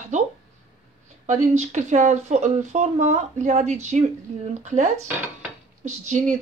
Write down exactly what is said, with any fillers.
لاحظوا غادي نشكل فيها الفورمه اللي غادي تجي المقلاه باش تجيني